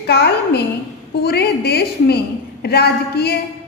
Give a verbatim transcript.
काल में पूरे देश में राजकीय